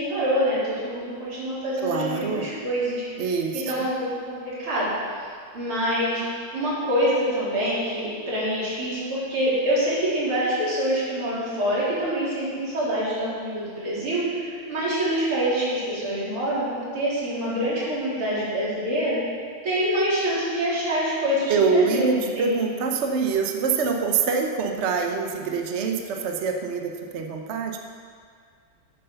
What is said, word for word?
parou, né, todo mundo continua fazendo as mesmas Claro, coisas, então isso. é um pouco complicado. Mas uma coisa também que pra mim é difícil, porque eu sei que tem várias pessoas que moram fora que também sentem saudade da comida do Brasil, mas que nos países que as pessoas moram, por ter, assim, uma grande comunidade brasileira, tem mais chance de achar as coisas do Eu Brasil, ia te entende? perguntar sobre isso. Você não consegue comprar aí os ingredientes para fazer a comida que tu tem vontade?